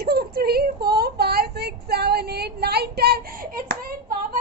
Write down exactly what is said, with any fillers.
two, three, four, five, six, seven, eight, nine, ten. It's been Papa.